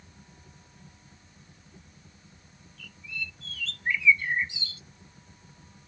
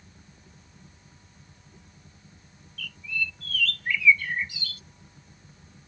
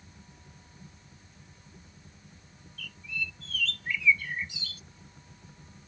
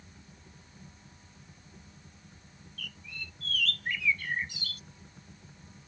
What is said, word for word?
(no speech)